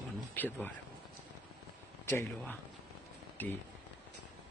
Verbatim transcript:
ဘာလို့ဖြစ်သွားတယ်ပေါ့ကြိုက်လို့ဟာဒီ